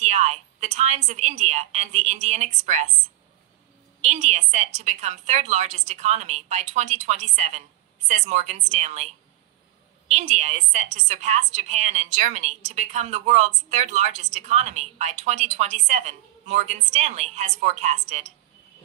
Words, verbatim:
The Eye, The Times of India, and the Indian Express. India set to become third largest economy by twenty twenty-seven, says Morgan Stanley. India is set to surpass Japan and Germany to become the world's third largest economy by twenty twenty-seven, Morgan Stanley has forecasted.